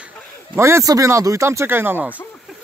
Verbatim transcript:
No jedź sobie na dół i tam czekaj na nas.